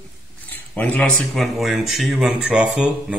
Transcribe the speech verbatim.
One classic, one O M G, one truffle. No